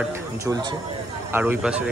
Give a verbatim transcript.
ঝুলছে আর ওই পাশে